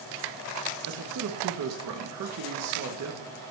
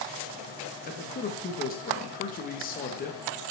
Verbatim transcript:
At the foot of Kubo's throne, Hercules saw death